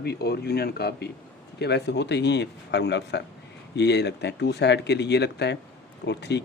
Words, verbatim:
भी और यूनियन का भी, ठीक है। वैसे होते ही फार्मूला अक्सर ये ये लगता है, टू साइड के लिए ये लगता है और थ्री